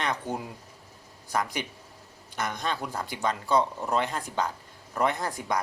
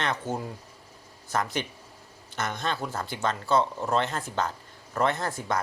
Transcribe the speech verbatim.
ห้าคูณสามสิบอ่าห้าคูณสามสิบวันก็ร้อยห้าสิบบาทร้อยห้าสิบบาท